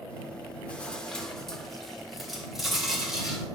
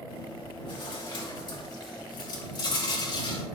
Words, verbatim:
(no speech)